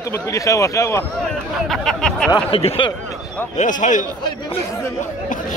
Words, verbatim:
انت تقول لي خاوه خاوه ايش هاي